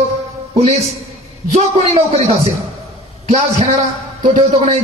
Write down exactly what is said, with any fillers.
police जो कोणी नोकरीत असेल क्लास घेणारा तो ठेवतो का नाही